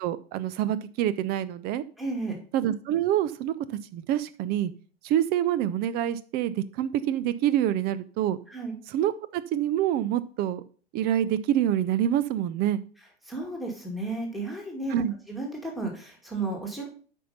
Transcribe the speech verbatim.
と、あの、さばききれてないので。ええええ。ただそれをその子たちに確かに修正までお願いして、で完璧にできるようになると、はい。その子たちにももっと依頼できるようになりますもんね。そうですね。で、やはりね、なんかはい。自分で多分そのおしゅ